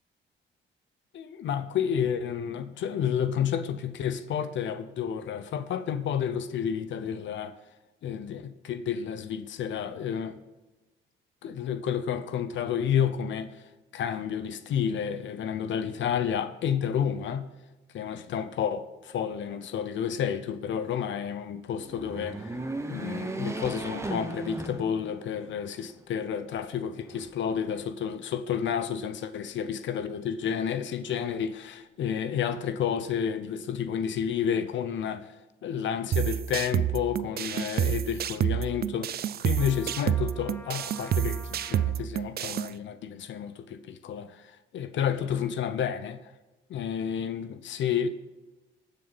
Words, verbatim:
Ma qui ehm, cioè, il concetto più che sport è outdoor, fa parte un po' dello stile di vita del, eh, de- che- della Svizzera. Eh, que- quello che ho incontrato io come cambio di stile, eh, venendo dall'Italia e da Roma, che è una città un po' folle, non so di dove sei tu, però Roma è un posto dove le cose sono un po' unpredictable per, sis- per traffico che ti esplode da sotto, sotto il naso senza che si capisca da dove ti gene- si generi eh, e altre cose di questo tipo. Quindi si vive con l'ansia del tempo con, eh, e del collegamento. Qui invece siccome è tutto, a parte che chiaramente siamo parlando di una dimensione molto più piccola, eh, però tutto funziona bene. Eh, se